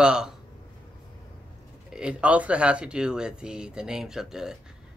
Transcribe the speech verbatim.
Well, it also has to do with the, the names of the